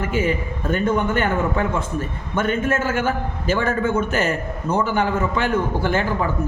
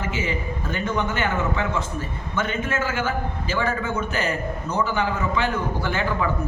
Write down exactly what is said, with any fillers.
రెండు వందల ఎనభై రూపాయలకు వస్తుంది. మరి రెండు లీటర్ కదా, డివైడెడ్ బై కొడితే నూట నలభై రూపాయలు ఒక లీటర్ పడుతుంది.